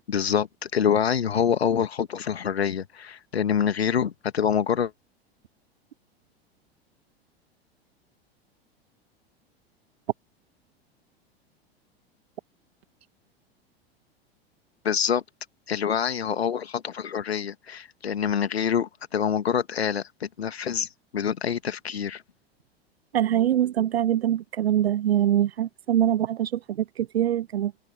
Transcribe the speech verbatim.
بالظبط، الوعي هو أول خطوة في الحرية، لأن من غيره هتبقى مجرد بالظبط، الوعي هو أول خطوة في الحرية، لأن من غيره هتبقى مجرد آلة بتنفذ بدون أي تفكير. أنا حقيقي مستمتعة جدا بالكلام ده، يعني حاسة إن أنا بدأت أشوف حاجات كتير كانت